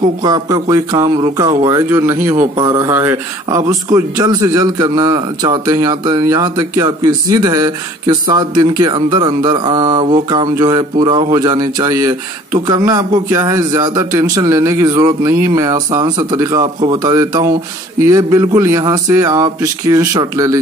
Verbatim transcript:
को आपका कोई काम रुका हुआ है जो नहीं हो पा रहा है, आप उसको जल्द से जल्द करना चाहते हैं, यहाँ तक यहाँ तक कि आपकी जिद है कि सात दिन के अंदर अंदर आ, वो काम जो है पूरा हो जाने चाहिए। तो करना आपको क्या है, ज्यादा टेंशन लेने की जरूरत नहीं, मैं आसान सा तरीका आपको बता देता हूँ। ये बिल्कुल यहाँ से आप स्क्रीनशॉट ले लीजिए।